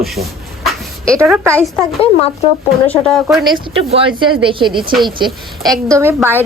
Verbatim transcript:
এটারও প্রাইস থাকবে মাত্র পনেরোশো টাকা করে। নেক্সট একটু গর্জিয়াস দেখিয়ে দিচ্ছি, এই যে একদমই বাইরে